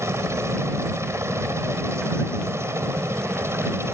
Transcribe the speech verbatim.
(no speech)